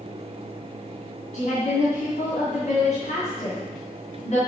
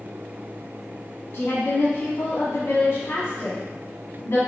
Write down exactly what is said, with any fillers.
She had been the pupil of the village pastor. The